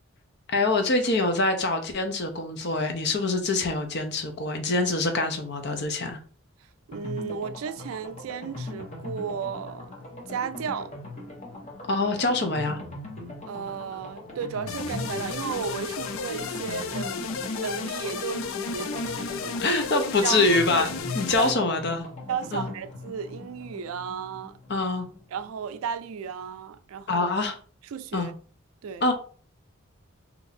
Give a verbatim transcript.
哎，我最近有在找兼职工作，哎，你是不是之前有兼职过？你兼职是干什么的？之前？嗯，我之前兼职过家教，哦，教什么呀？呃，对，主要是干家教，因为我维持的一些能能力也就只能那不至于教吧？你教什么的？教小嗯孩子英语啊，嗯然后意大利语啊，然后啊数学，嗯对，嗯，